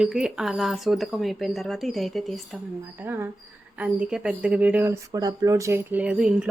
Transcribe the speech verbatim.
మనకి అలా సూదకం అయిపోయిన తర్వాత ఇదైతే తీస్తామన్నమాట. అందుకే పెద్దగా వీడియోస్ కూడా అప్లోడ్ చేయట్లేదు ఇంట్లో.